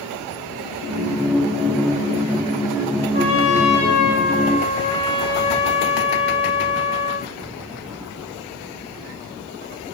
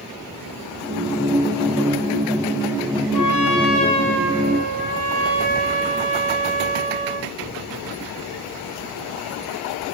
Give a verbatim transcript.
(no speech)